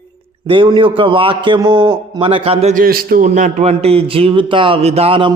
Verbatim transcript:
దేవుని యొక్క వాక్యము మనకు అందజేస్తూ ఉన్నటువంటి జీవిత విధానం